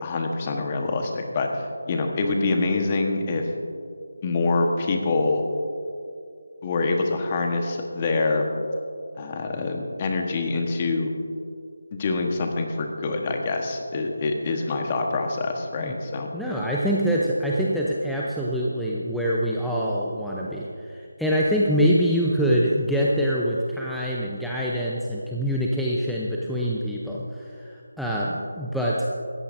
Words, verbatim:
a hundred percent unrealistic, but, you know, it would be amazing if more people were able to harness their, uh, energy into doing something for good, I guess, i i is my thought process, right? So No, I think that's I think that's absolutely where we all wanna be. And I think maybe you could get there with time and guidance and communication between people. Uh, but